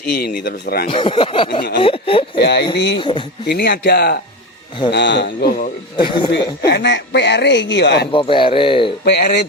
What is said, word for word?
Ini terus terang. Ya ini ini ada nah, enek P R iki ya. Apa P R? P R